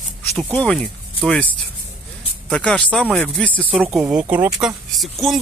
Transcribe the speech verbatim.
штуковані. Тобто така ж сама, як двісті сорокового коробка. Секунду.